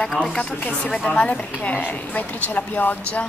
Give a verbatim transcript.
Ecco, peccato che si vede male perché i vetri c'è la pioggia.